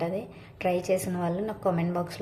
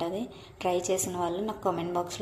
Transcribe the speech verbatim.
అది ట్రై చేసిన వాళ్ళు నాకు కామెంట్ బాక్స్లో